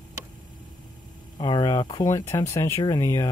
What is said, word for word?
our uh, coolant temp sensor in the uh,